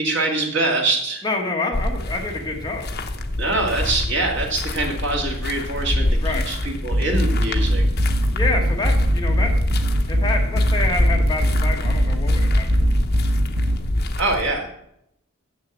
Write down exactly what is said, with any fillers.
He tried his best. No, no, I, I, I did a good job. No, that's, yeah, that's the kind of positive reinforcement that right. keeps people in music. Yeah, so that, you know, that, if I, let's say I had had a bad title, I don't know what would have happened. Oh, yeah.